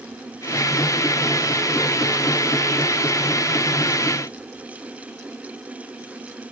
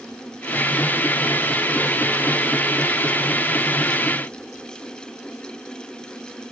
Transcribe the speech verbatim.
(no speech)